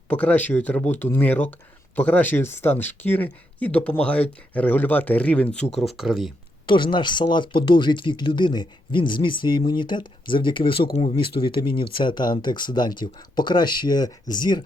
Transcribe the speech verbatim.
покращують роботу нирок, покращують стан шкіри і допомагають регулювати рівень цукру в крові. Тож наш салат подовжить вік людини, він зміцнює імунітет завдяки високому вмісту вітамінів С та антиоксидантів, покращує зір